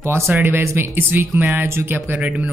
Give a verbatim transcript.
बहुत सारा डिवाइस में इस वीक में आया जो कि आपका Redmi